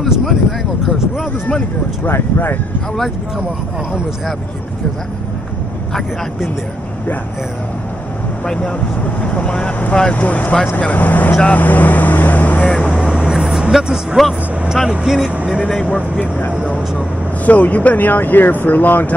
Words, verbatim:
All this money, I ain't gonna curse. Where all this money going to? Right, right. I would like to become a, a homeless advocate because I, I, I've been there. Yeah. And uh, right now, just keep my mind occupied doing these bikes. I got a job doing it, and if nothing's rough trying to get it, then it ain't worth getting. You know, so. So you've been out here for a long time.